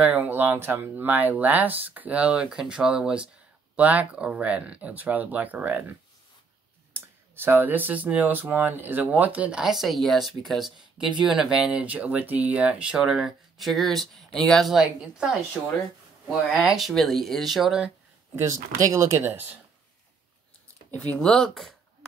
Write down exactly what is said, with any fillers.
very long time. My last color controller was black or red. It was rather black or red. So this is the newest one. Is it worth it? I say yes, because it gives you an advantage with the uh, shoulder triggers. And you guys are like, it's not shorter. Well, it actually really is shorter. Because take a look at this. If you look